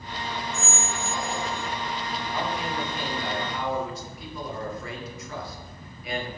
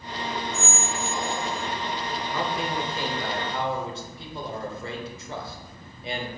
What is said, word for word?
How can you maintain that power which the people are afraid to trust? And